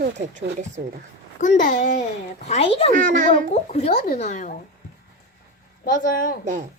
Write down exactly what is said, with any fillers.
대충 이랬습니다. 근데 과일이랑 그걸 꼭 그려야 되나요? 맞아요. 네.